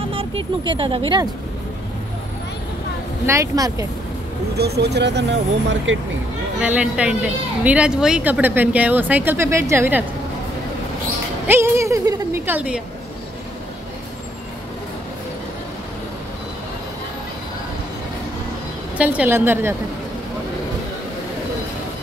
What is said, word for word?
Market नु कहता था विराज, नाइट मार्केट। तू जो सोच रहा था ना वो मार्केट नहीं, वैलेंटाइन डे। विराज वही कपड़े पहन के आए, वो साइकिल पे बैठ जा विराज। ए, ए, ए, विराज निकाल दिया। चल चल अंदर जाते हैं।